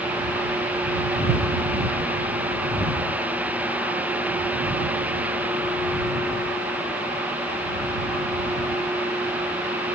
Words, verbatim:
(no speech)